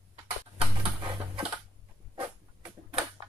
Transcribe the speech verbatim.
(no speech)